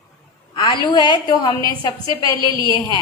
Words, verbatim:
आलू है तो हमने सबसे पहले लिए हैं